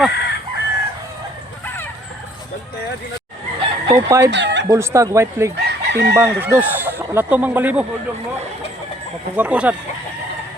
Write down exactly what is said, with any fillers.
two five Bullstag white leg timbang dos dos lato mang balibo. Gwapo sad.